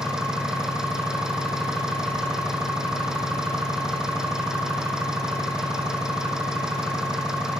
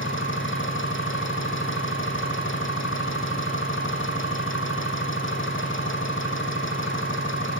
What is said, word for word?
(no speech)